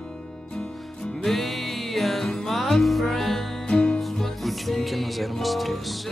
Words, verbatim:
O dia em que nós éramos três.